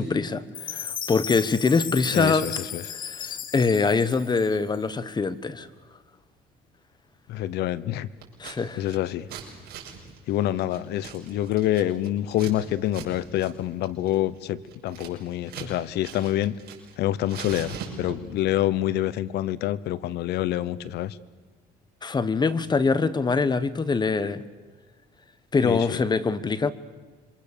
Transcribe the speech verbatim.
prisa. Porque si tienes prisa, Eso es, eso es. eh, ahí es donde van los accidentes. Efectivamente. Eso es así. Y bueno, nada, eso. Yo creo que un hobby más que tengo, pero esto ya tam- tampoco, se- tampoco es muy esto. O sea, sí está muy bien. A mí me gusta mucho leer, pero leo muy de vez en cuando y tal, pero cuando leo, leo mucho, ¿sabes? Uf, a mí me gustaría retomar el hábito de leer, ¿eh? Sí, pero se sí. me complica